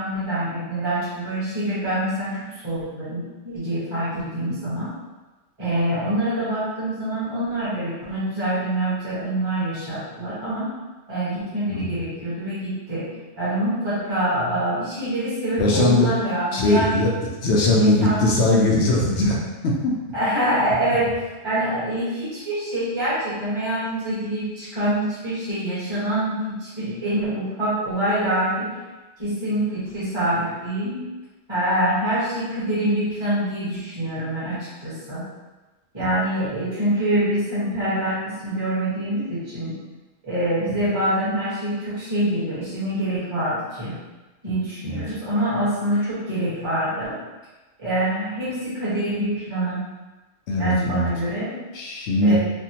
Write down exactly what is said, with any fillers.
Neden gibi, neden? Çünkü böyle şeyleri ben mesela çok sorgularım, geleceği fark ettiğim zaman. Eee, onlara da baktığım zaman onlar da evet, bana güzel günler, güzel anılar yaşattılar ama, eee, gitmeleri gerekiyordu ve gitti. Yani mutlaka, aaa, bir şeyleri sebep Yaşandı. oldular veya Şey, hayal ya yaşandı, bitti, mekânımızda saygıyı kazanacak. Evet, yani, eee, hiçbir şey gerçekten hayatımıza girip çıkan hiçbir şey, yaşanan hiçbir en ufak olay dahi kesinlikle tesadüf değil. Eee, her şey kaderin bir planı diye düşünüyorum ben açıkçası. Yani, eee, çünkü biz, hani, perde arkasını görmediğimiz için, eee, bize bazen her şey çok şey geliyor, işte, "Ne gerek vardı ki?" diye düşünüyoruz ama aslında çok gerek vardı. Eee, hepsi kaderin bir planı, Evet, yani bana evet. göre. Şimdi Evet.